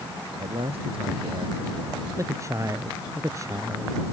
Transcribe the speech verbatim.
I've lost desire for alcohol. Just like a child, like a child.